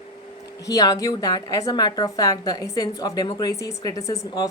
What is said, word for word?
He argued that, as a matter of fact, the essence of democracy is criticism of